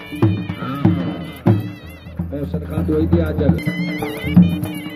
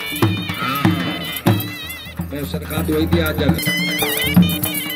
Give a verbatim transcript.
मैं सदका दोई दिया जग